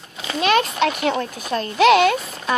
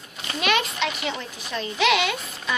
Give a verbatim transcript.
Next, I can't wait to show you this.